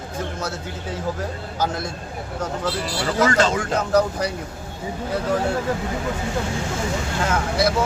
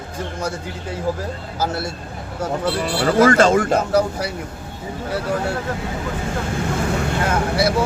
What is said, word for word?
যে তোমাদের দিদিতেই হবে, আর নাহলে তোমরা উল্টা উল্টা আমরা উঠাই নিও এই ধরনের। হ্যাঁ এবং